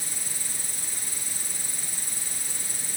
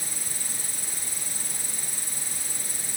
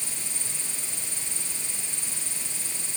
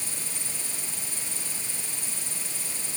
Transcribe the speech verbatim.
(no speech)